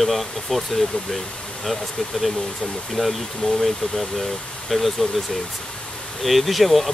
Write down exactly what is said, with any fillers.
aveva forse dei problemi, aspetteremo insomma, fino all'ultimo momento per, per la sua presenza. E dicevo,